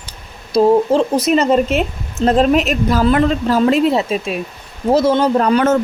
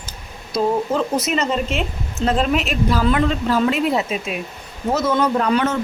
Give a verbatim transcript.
तो और उसी नगर के नगर में एक ब्राह्मण और एक ब्राह्मणी भी रहते थे। वो दोनों ब्राह्मण और